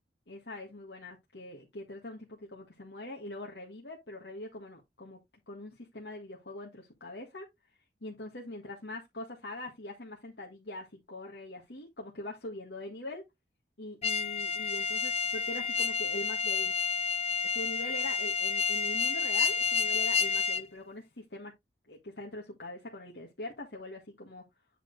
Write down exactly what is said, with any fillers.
Esa es muy buena, que, que trata de un tipo que como que se muere y luego revive, pero revive como, no, como que con un sistema de videojuego dentro de su cabeza. Y entonces mientras más cosas haga, y hace más sentadillas y corre y así, como que va subiendo de nivel. Y, y, y entonces, porque era así como que el más débil. Su nivel era, el, en, en el mundo real, su nivel era el más débil, pero con ese sistema que está dentro de su cabeza con el que despierta, se vuelve así como,